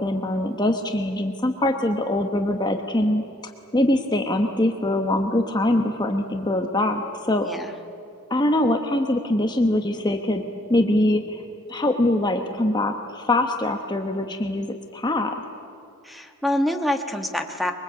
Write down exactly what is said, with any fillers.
the environment does change and some parts of the old riverbed can maybe stay empty for a longer time before anything grows back. So Yeah. I don't know, what kinds of conditions would you say could maybe help new life come back faster after a river changes its path? Well, new life comes back fast